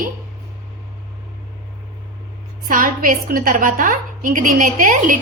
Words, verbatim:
salt వేసుకున్న తర్వాత ఇంక దీన్ని అయితే